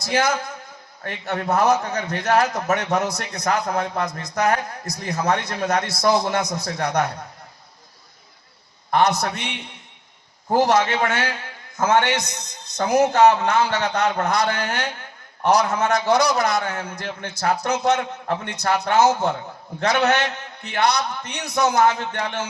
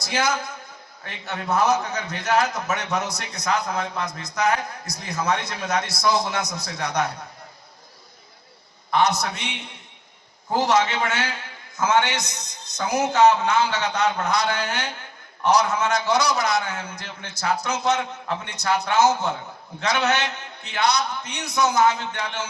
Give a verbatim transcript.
एक अभिभावक अगर भेजा है तो बड़े भरोसे के साथ हमारे पास भेजता है, इसलिए हमारी जिम्मेदारी सौ गुना सबसे ज्यादा है। आप सभी खूब आगे बढ़ें, हमारे इस समूह का आप नाम लगातार बढ़ा रहे हैं और हमारा गौरव बढ़ा रहे हैं। मुझे अपने छात्रों पर, अपनी छात्राओं पर गर्व है कि आप तीन सौ महाविद्यालयों